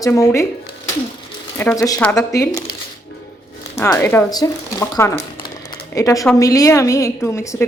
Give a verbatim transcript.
হচ্ছে মৌরি, এটা হচ্ছে সাদা তিল, আর এটা হচ্ছে মাখানা। এটা সব মিলিয়ে আমি একটু মিক্সিতে